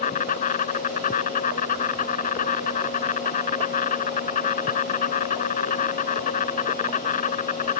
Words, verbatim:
(no speech)